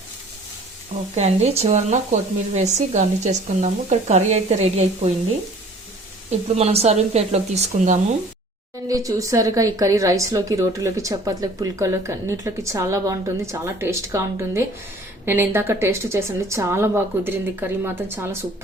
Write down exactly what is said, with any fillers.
Okay అండి, చివరన కొత్తిమీర వేసి గార్నిష్ చేసుకుందాము. ఇక్కడ కర్రీ అయితే రెడీ అయిపోయింది. ఇప్పుడు మనం సర్వింగ్ ప్లేట్లోకి తీసుకుందాము. అండి చూసారుగా, ఈ కర్రీ రైస్లోకి, రోటీలోకి, చపాతీలోకి, పుల్కాలోకి అన్నిట్లోకి చాలా బాగుంటుంది, చాలా టేస్ట్గా ఉంటుంది. నేను ఇందాక టేస్ట్ చేసాను, చాలా బాగా కుదిరింది. కర్రీ మాత్రం చాలా సూపర్.